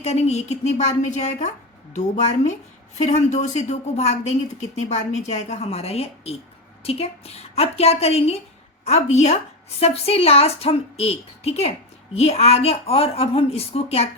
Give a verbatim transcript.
करेंगे, ये कितने बार में जाएगा, दो बार में। फिर हम दो से दो को भाग देंगे तो कितने बार में जाएगा हमारा यह एक। ठीक है, अब क्या करेंगे, अब यह सबसे लास्ट हम एक, ठीक है, ये आ गया और अब हम इसको क्या